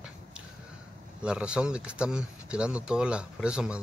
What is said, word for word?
La razón de que están tirando toda la fresa madura